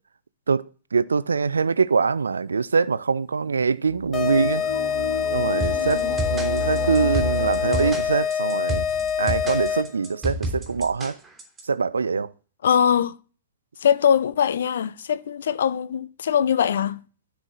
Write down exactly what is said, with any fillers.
Tôi, kiểu, tôi thấy thấy mấy cái quả mà, kiểu, sếp mà không có nghe ý kiến của nhân viên á, xong rồi sếp sếp cứ làm theo ý của sếp, xong rồi ai có đề xuất gì cho sếp thì sếp cũng bỏ hết. Sếp bà có vậy không? Ờ, sếp tôi cũng vậy nha. Sếp sếp ông sếp ông như vậy hả?